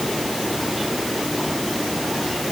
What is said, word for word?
(no speech)